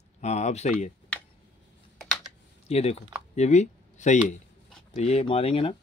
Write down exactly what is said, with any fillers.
हाँ अब सही है, ये देखो ये भी सही है। तो ये मारेंगे ना